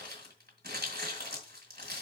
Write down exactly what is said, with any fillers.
(no speech)